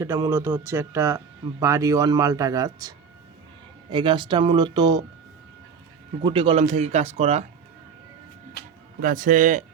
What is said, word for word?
সেটা মূলত হচ্ছে একটা বাড়িওয়ান মাল্টা গাছ। এই গাছটা মূলত গুটি কলম থেকে কাজ করা। গাছে